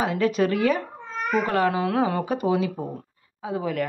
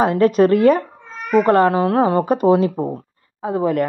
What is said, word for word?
അതിൻ്റെ ചെറിയ പൂക്കളാണോ എന്ന് നമുക്ക് തോന്നിപ്പോവും. അതുപോലെയാണ്.